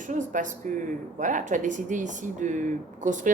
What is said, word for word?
chose parce que voilà, tu as décidé ici de construire